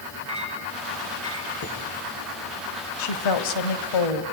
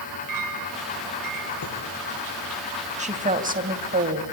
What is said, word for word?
She felt something cold